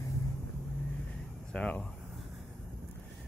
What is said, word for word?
So